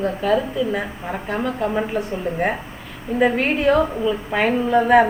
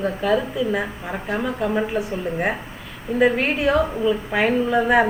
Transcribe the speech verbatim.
உங்கள் கருத்து என்ன மறக்காமல் கமெண்ட்டில் சொல்லுங்கள். இந்த வீடியோ உங்களுக்கு பயனுள்ளதாக